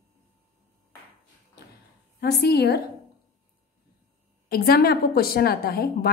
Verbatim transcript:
Now see here, exam में आपको question आता है